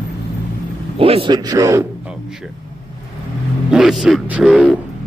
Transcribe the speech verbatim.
Listen, Joe. Oh, shit. Listen, Joe.